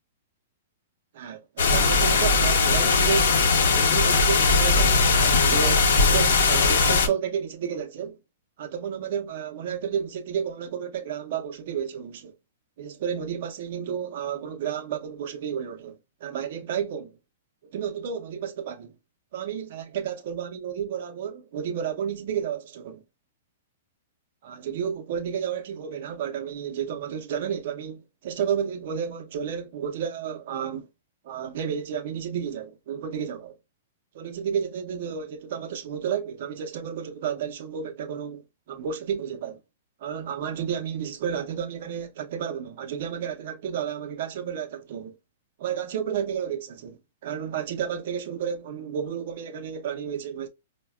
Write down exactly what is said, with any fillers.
স্থল থেকে নিচের দিকে যাচ্ছে। আর তখন আমাদের আহ, মনে রাখতে হবে যে নিচের দিকে কোনো না কোনো একটা গ্রাম বা বসতি রয়েছে অবশ্যই। বিশেষ করে নদীর পাশে কিন্তু আহ কোনো গ্রাম বা কোনো বসতি গড়ে ওঠে, তার বাইরে প্রায় কম। তুমি অন্তত নদীর পাশে তো পাবি। তো আমি আহ, একটা কাজ করবো, আমি নদী বরাবর নদী বরাবর নিচের দিকে যাওয়ার চেষ্টা করবো। আহ, যদিও উপরের দিকে যাওয়া ঠিক হবে না, বাট আমি যেহেতু আমাকে কিছু জানা নেই, তো আমি চেষ্টা করবো যে বোধহয় আমার জলের গতিটা আহ, আহ, ভেবে যে আমি নিচের দিকে যাবো, উপর দিকে যাবো। তো নিচের দিকে যেতে যেতে তো- যেতে তো আমার তো সময় তো লাগবে, তো আমি চেষ্টা করবো যত তাড়াতাড়ি সম্ভব একটা কোনো আহ, বসতি খুঁজে পাই। আর আমার যদি আমি বিশেষ করে রাতে তো আমি এখানে থাকতে পারবো না, আর যদি আমাকে রাতে থাকতে হয়, তাহলে আমাকে গাছের উপরে রাতে থাকতে হবে। আবার গাছের উপরে থাকতে গেলেও রিস্ক আছে, কারণ আহ, চিতাবাঘ থেকে শুরু করে অন্য বহু রকমের এখানে প্রাণী রয়েছে,